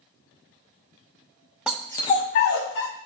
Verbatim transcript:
(no speech)